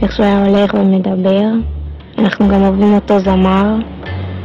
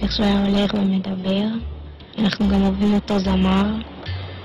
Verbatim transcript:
איך שהוא היה הולך ומדבר. אנחנו גם אוהבים אותו זמר.